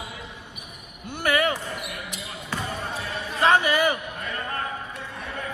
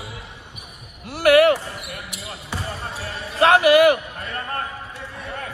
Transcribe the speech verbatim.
五秒，三秒。